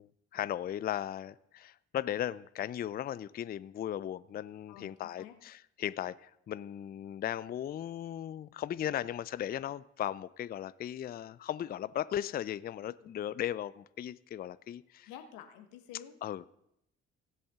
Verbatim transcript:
Hà Nội là nó để lại cả nhiều rất là nhiều kỷ niệm vui và buồn, nên Ờ, hiện chính tại xác. hiện tại mình đang muốn không biết như thế nào nhưng mình sẽ để cho nó vào một cái, gọi là, cái, ơ, không biết gọi là blacklist hay là gì, nhưng mà nó được đê vào một cái cái, gọi là, cái Gác lại một tí xíu. ừ,